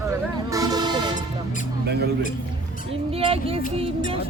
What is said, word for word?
Bengaluru India গেছি India